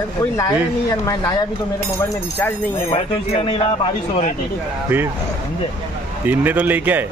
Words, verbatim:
कोई लाया नहीं यार, मैं लाया भी तो मेरे मोबाइल में रिचार्ज नहीं है। मैं तो इसलिए नहीं लाया, बारिश हो रही थी। फिर इनने तो लेके आए।